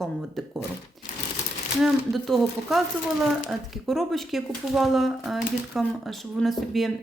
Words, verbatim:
такому от декору. Я до того показувала такі коробочки, я купувала діткам, щоб вони собі